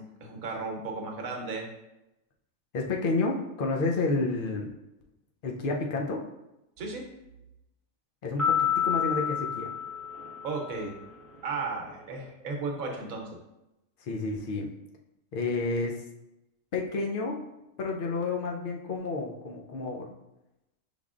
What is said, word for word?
Es un carro un poco más grande. Es pequeño. ¿Conoces el, el Kia Picanto? Sí, sí. Es un poquitico más grande que ese Kia. Ok. Ah, es, es buen coche entonces. Sí, sí, sí. Es pequeño, pero yo lo veo más bien como, como, como